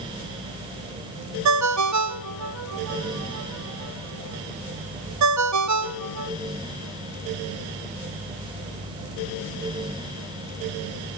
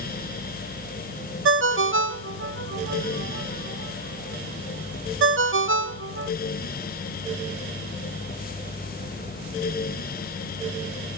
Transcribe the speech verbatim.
(no speech)